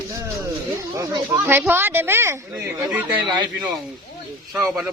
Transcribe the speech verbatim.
ไทยพอดได้ไหมดีใจหลายพี่น้องเศร้าบรร